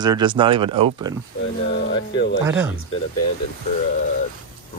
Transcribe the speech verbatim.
They're just not even open. And uh, I feel like I she's been abandoned for uh,